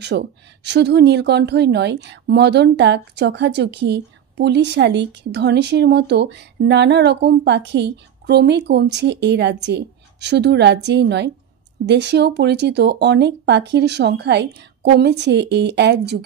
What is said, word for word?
শুধু নীলকণ্ঠই নয়, মদন টাক, চখাচখি, পুলি শালিক, ধনেশের মতো নানা রকম পাখি ক্রমে কমছে এ রাজ্যে। শুধু রাজ্যেই নয়, দেশেও পরিচিত অনেক পাখির সংখ্যাই কমেছে এই এক যুগে।